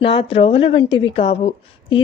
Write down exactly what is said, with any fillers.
నా త్రోవల వంటివి కావు. ఈ